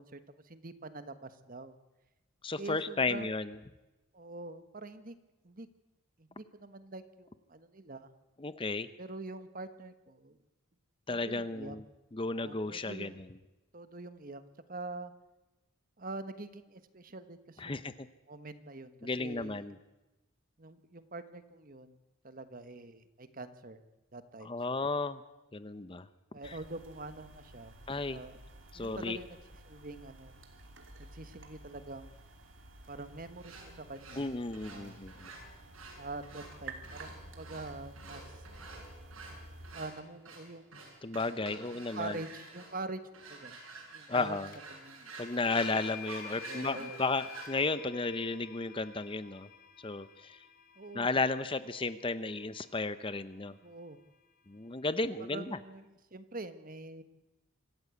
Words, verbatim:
concert tapos hindi pa nalabas daw. So, Eh, first so time par yun? oo, parang hindi hindi hindi ko naman like yung ano nila, Okey. pero yung partner ko, todo yung Talagang iyak. go na Oo, go todo siya, yung gano'n. todo yung iyak tsaka, ah, nagiging espesyal din kasi yung moment na yun kasi Galing naman. yung yung partner kong yun talaga, eh, may cancer that time. So Ah, gano'n ba? eh, although pumanaw na siya, Ay, ah, yun talaga yung sorry. nagsisilbing ano, nagsisilbi talagang parang memories ko sa kanya. Mm, mm, mm. At that time parang kumbaga mas ah, namumuo yung Sabagay, oo naman. courage, yung courage talaga, yung Oo, courage sa kanya. 'pag naalala mo yun or ma baka ngayon 'pag naririnig mo yung kantang yun 'no, so Oo. naalala mo siya at the same time nai-inspire ka rin 'no? Oo. Hmm, ang galing, ang Kumbaga ganda. may siyempre may